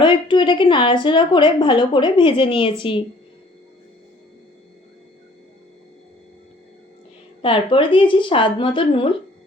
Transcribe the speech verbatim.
আরও একটু এটাকে নাড়াচাড়া করে ভালো করে ভেজে নিয়েছি। তারপরে দিয়েছি স্বাদ মতো নুন